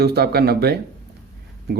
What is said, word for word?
दोस्तों आपका नब्बे